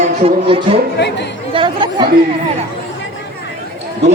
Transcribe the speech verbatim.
অংশগ্রহণ করছো। আমি